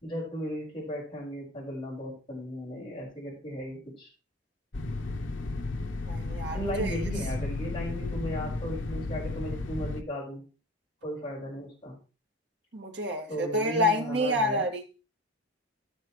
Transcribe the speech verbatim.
जब तुम मिली थी बैठांगे इतना गल्ला बहुत करनी है ऐसे करके है ही कुछ। नहीं यार मुझे लाइन यही इस है, अगर ये लाइन भी तुम्हें याद तो इट मीन्स कि तुम्हें जितनी मर्जी गा दूं कोई फायदा नहीं उसका। मुझे तो ऐसे तो ये ये लाइन नहीं याद आ रही।